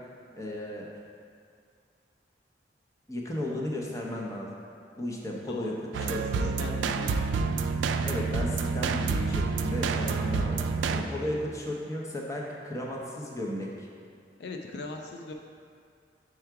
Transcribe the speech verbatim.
e, yakın olduğunu göstermen lazım. Bu işte polo yapıp evet ben sistem şeklinde polo yapıp tişörtün yoksa belki kravatsız gömlek. Evet kravatsız gömlek.